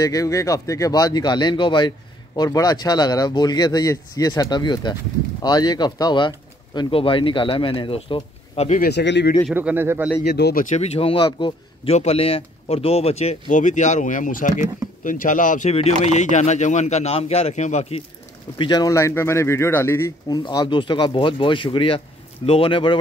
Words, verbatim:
क्योंकि एक हफ्ते के बाद निकालें इनको बाहर और बड़ा अच्छा लग रहा है। बोल गया था ये ये सेटअप भी होता है। आज एक हफ्ता हुआ है तो इनको बाहर निकाला है मैंने दोस्तों। अभी बेसिकली वीडियो शुरू करने से पहले ये दो बच्चे भी दिखाऊंगा आपको जो पले हैं, और दो बच्चे वो भी तैयार हुए हैं मूसा के। तो इंशाल्लाह आपसे वीडियो में यही जानना चाहूँगा इनका नाम क्या रखें। बाकी तो पिजन ऑनलाइन पे मैंने वीडियो डाली थी, उन आप दोस्तों का बहुत बहुत शुक्रिया। लोगों ने बड़े